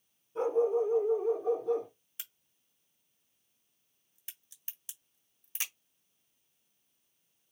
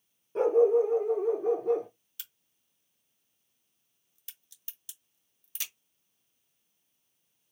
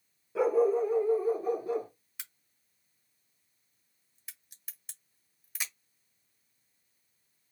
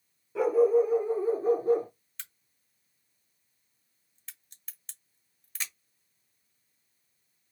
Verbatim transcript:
(no speech)